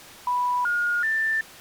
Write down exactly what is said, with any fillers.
(no speech)